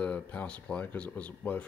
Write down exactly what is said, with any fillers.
the power supply because it was woeful.